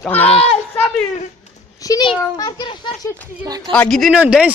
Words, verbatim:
Anam. Sabir. Şimdi arkadaşlar çekeceğiz. Aa gidin önden.